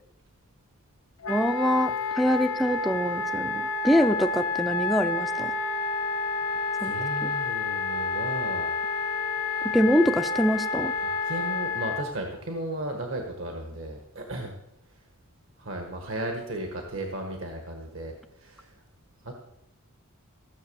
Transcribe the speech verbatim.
まあまあ流行りちゃうと思うんですよね。ゲームとかって何がありましたそのゲー時？ムは、ポケモンとかしてました？ポケモン、まあ確かにポケモンは長いことあるんで、はい、まあ流行りというか定番みたいな感じで、あ